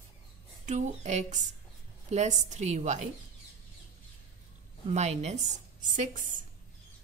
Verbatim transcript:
two x plus three y minus six